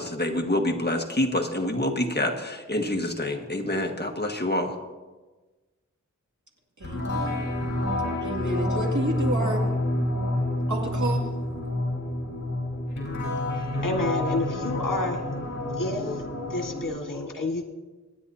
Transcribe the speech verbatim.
today. We will be blessed. Keep us, and we will be kept. In Jesus' name, amen. God bless you all. Amen. Amen. Joy, can you do our altar call? Amen. And if you are in this building and you